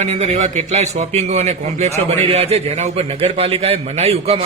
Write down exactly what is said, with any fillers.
ની અંદર એવા કેટલાય શોપિંગો અને કોમ્પ્લેક્સો બની રહ્યા છે જેના ઉપર નગરપાલિકાએ મનાઈ હુકમ